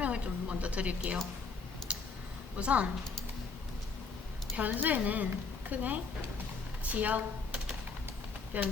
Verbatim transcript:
설명을 좀 먼저 드릴게요. 우선 변수에는 크게 지역